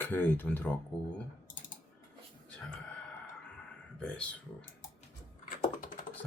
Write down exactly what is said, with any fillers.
오케이, 돈 들어왔고, 자, 매수.